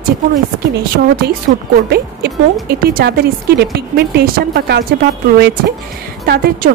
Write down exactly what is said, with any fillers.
যে কোনো স্কিনে সহজেই স্যুট করবে এবং এটি যাদের স্কিনে পিগমেন্টেশন বা কালচে ভাব রয়েছে তাদের জন্য